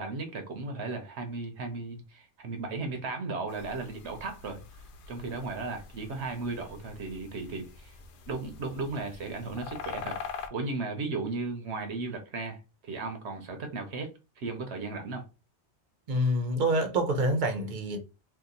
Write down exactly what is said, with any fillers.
lạnh nhất là cũng có thể là hai mươi, hai mươi, hai mươi bảy, hai mươi tám độ là đã là nhiệt độ thấp rồi, trong khi đó ngoài đó là chỉ có hai mươi độ thôi thì thì thì đúng đúng đúng là sẽ ảnh hưởng đến sức khỏe thật. Ủa nhưng mà ví dụ như ngoài đi du lịch ra thì ông còn sở thích nào khác khi ông có thời gian rảnh không? Ừm, tôi á, tôi có thời gian rảnh thì